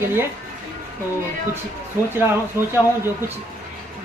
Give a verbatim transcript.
के लिए तो कुछ सोच रहा हूँ सोचा हूँ जो कुछ